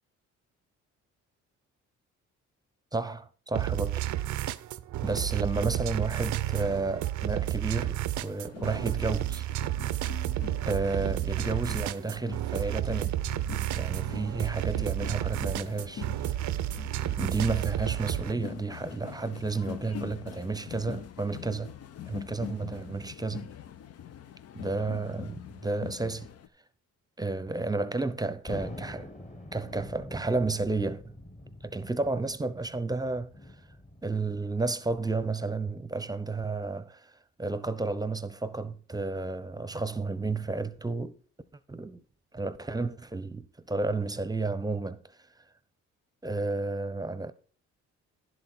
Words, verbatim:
صح صح برضه. بس لما مثلا واحد آه، لا كبير و- وراح يتجوز، آه، يتجوز يعني داخل في عيلة تانية، يعني في حاجات يعملها وحاجات ما يعملهاش. دي ما فيهاش مسؤولية، دي ح... لا، حد لازم يوجهك يقول لك ما تعملش كذا واعمل كذا، اعمل كذا وما تعملش كذا. ده ده أساسي. آه، أنا بتكلم ك... ك... كح... ك... ك... كحالة مثالية. لكن في طبعا ناس ما بقاش عندها، الناس فاضية مثلا، ما بقاش عندها، لا قدر الله مثلا فقد آه، أشخاص مهمين في عيلته. أنا بتكلم في ال- في الطريقة المثالية عموما. آه، أنا